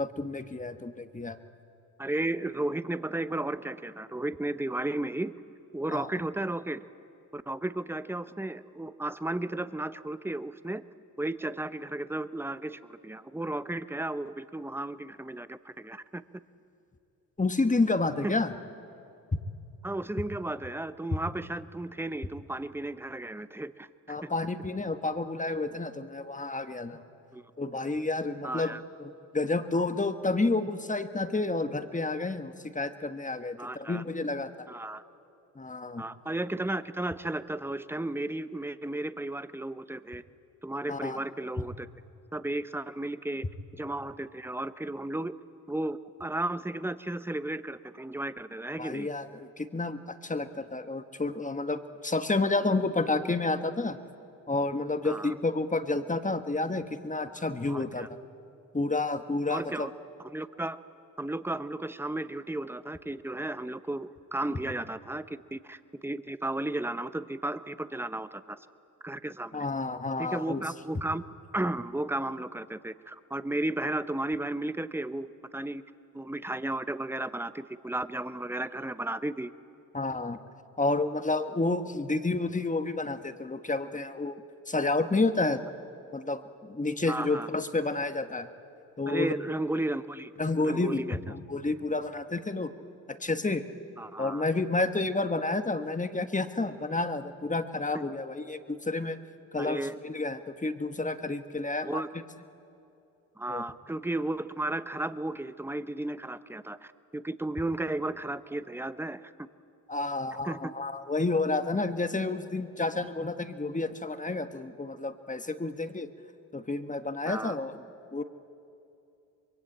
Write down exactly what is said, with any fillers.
अब तुमने किया है तुमने किया अरे रोहित ने पता है एक बार और क्या किया था। रोहित ने दिवाली में ही वो हाँ रॉकेट होता है रॉकेट, वो रॉकेट को क्या किया उसने, वो आसमान की तरफ ना छोड़ के उसने वही चचा के घर की तरफ लगा के छोड़ दिया। वो रॉकेट गया वो बिल्कुल वहां उनके घर में जाके फट गया। उसी दिन का बात है क्या? हाँ उसी दिन का बात है यार। तुम वहां पे शायद तुम थे नहीं, तुम पानी पीने घर गए हुए थे। हाँ पानी पीने और पापा बुलाए हुए थे ना, तो मैं वहां आ गया था। तो भाई यार हाँ यार मतलब गजब, दो दो तभी वो गुस्सा इतना थे और घर पे आ गए, शिकायत करने आ गए थे, हाँ तभी यार मुझे लगा था। हाँ हाँ हाँ और यार कितना कितना अच्छा लगता था उस टाइम। मेरी मे, मेरे परिवार के लोग होते थे, तुम्हारे परिवार हाँ के लोग होते थे, सब एक साथ मिल के जमा होते थे और फिर हम लोग वो आराम से कितना अच्छे से सेलिब्रेट करते थे, एंजॉय करते थे, है कि भाई नहीं? यार कितना अच्छा लगता था। और छोट मतलब सबसे मजा तो हमको पटाखे में आता था, और मतलब जब हाँ दीपक उपक जलता था तो याद है कितना अच्छा व्यू और होता क्या था, पूरा पूरा और क्या मतलब हम लोग का हम लोग का हम लोग का शाम में ड्यूटी होता था कि जो है हम लोग को काम दिया जाता था कि दी, दी, दीपावली जलाना, मतलब दीपा दीपक जलाना होता था घर के सामने। हाँ ठीक है, हाँ वो काम उस वो काम वो काम हम लोग करते थे। और मेरी बहन और तुम्हारी बहन मिल करके वो पता नहीं वो मिठाइयाँ वगैरह वगैरह बनाती थी, गुलाब जामुन वगैरह घर में बनाती थी। हाँ और मतलब वो दीदी उदी वो भी बनाते थे, वो क्या बोलते हैं, वो सजावट नहीं होता है मतलब नीचे हाँ जो हाँ फर्श पे बनाया जाता है, तो अरे वो रंगोली रंगोली रंगोली भी रंगोली कहते हैं उसको। रंगोली पूरा बनाते थे लोग अच्छे से। हाँ और मैं भी मैं तो एक बार बनाया था, मैंने क्या किया था, बना रहा था पूरा खराब हो गया भाई, एक दूसरे में अरे कलर्स मिल गए, तो फिर दूसरा खरीद के ले आया वो मार्केट से। तो हाँ क्योंकि वो तुम्हारा खराब वो किया, तुम्हारी दीदी ने खराब किया था, क्योंकि तुम भी उनका एक बार खराब किए थे, याद है? हाँ हाँ हाँ वही हो रहा था ना, जैसे उस दिन चाचा ने बोला था कि जो भी अच्छा बनाएगा तो उनको मतलब पैसे कुछ देंगे, तो फिर मैं बनाया था हाँ और वो